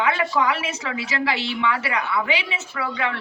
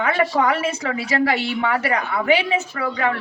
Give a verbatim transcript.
వాళ్ళ కాలనీస్ లో నిజంగా ఈ మాదిరి అవేర్నెస్ ప్రోగ్రామ్